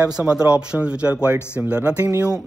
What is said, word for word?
have some other options which are quite similar. Nothing new.